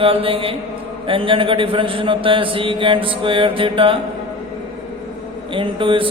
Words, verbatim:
निकाल देंगे। टेंजेंट का डिफरेंशिएशन होता है सीकेंट स्क्वायर थीटा इंटू